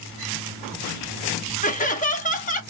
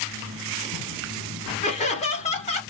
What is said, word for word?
(no speech)